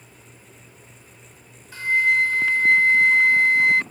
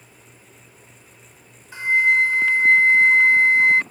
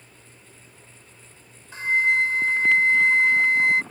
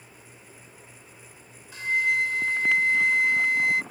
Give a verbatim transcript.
(no speech)